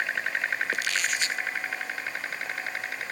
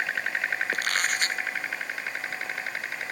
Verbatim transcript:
(no speech)